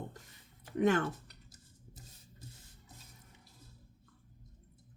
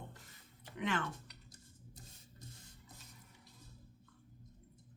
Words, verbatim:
Now,